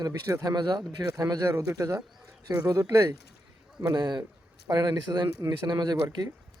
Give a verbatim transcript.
বৃষ্টিটা থামা যা বৃষ্টিটা থামা যায় রোদ উঠে যা সে রোদ উঠলেই মানে পানিটা নিচে যায় নিচে নেমে যাবে আর কি।